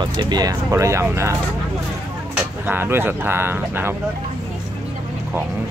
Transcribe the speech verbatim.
เจเบียร์พลยำนะศรัทธาด้วยศรัทธานะครับของ